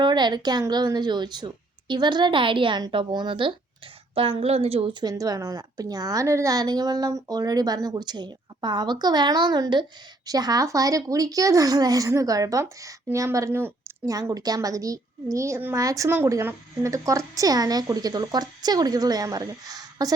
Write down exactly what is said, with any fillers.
അവരോട് ഇടയ്ക്ക് അങ്കിൾ വന്ന് ചോദിച്ചു, ഇവരുടെ ഡാഡിയാണ് കേട്ടോ പോകുന്നത്. അപ്പോൾ അങ്കിൾ വന്ന് ചോദിച്ചു എന്ത് വേണമെന്ന്. അപ്പം ഞാനൊരു നാരങ്ങ വെള്ളം ഓൾറെഡി പറഞ്ഞ് കുടിച്ചു കഴിഞ്ഞു. അപ്പോൾ അവൾക്ക് വേണമെന്നുണ്ട്, പക്ഷെ ഹാഫ് ആര് കുടിക്കുക എന്നുള്ളതായിരുന്നു കുഴപ്പം. ഞാൻ പറഞ്ഞു ഞാൻ കുടിക്കാൻ പകുതി, നീ മാക്സിമം കുടിക്കണം, എന്നിട്ട് കുറച്ച് ഞാനേ കുടിക്കത്തുള്ളൂ, കുറച്ചേ കുടിക്കത്തുള്ളൂ ഞാൻ പറഞ്ഞു.